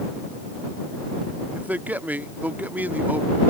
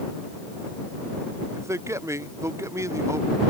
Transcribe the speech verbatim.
If they get me, they'll get me in the open.